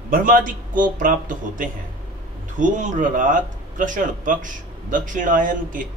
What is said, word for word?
ब्रह्मादि को प्राप्त होते हैं। धूम्ररात कृष्ण पक्ष दक्षिणायन के